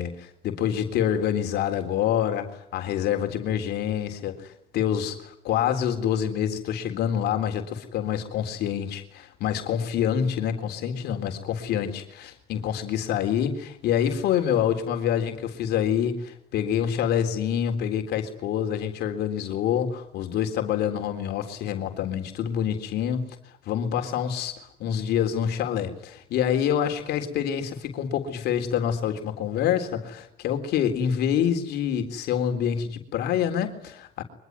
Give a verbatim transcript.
depois de ter organizado agora a reserva de emergência, ter os quase os doze meses, estou chegando lá, mas já estou ficando mais consciente, mais confiante, né? Consciente não, mas confiante em conseguir sair. E aí foi, meu, a última viagem que eu fiz aí, peguei um chalezinho, peguei com a esposa, a gente organizou, os dois trabalhando home office remotamente, tudo bonitinho. Vamos passar uns, uns dias num chalé. E aí eu acho que a experiência fica um pouco diferente da nossa última conversa, que é o quê? Em vez de ser um ambiente de praia, né?